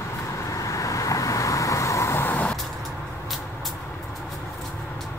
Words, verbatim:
(no speech)